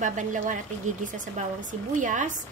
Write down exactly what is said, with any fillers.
Babanlawan at igigisa sa bawang sibuyas.